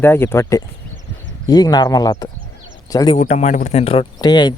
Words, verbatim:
ಇದಾಗಿತ್ತು ಹೊಟ್ಟೆ. ಈಗ ನಾರ್ಮಲ್ ಆಯ್ತು. ಜಲ್ದಿ ಊಟ ಮಾಡಿಬಿಡ್ತೀನಿ. ರೊಟ್ಟಿ ಐತಿ